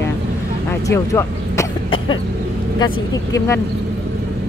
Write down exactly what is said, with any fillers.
à, chiều chuộng ca sĩ Thị Kim Ngân.